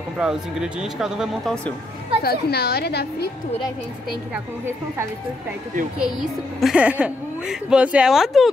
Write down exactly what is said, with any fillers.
comprar os ingredientes, cada um vai montar o seu. Só que na hora da fritura a gente tem que estar como responsável por perto, porque Eu. isso é muito Você é um adulto.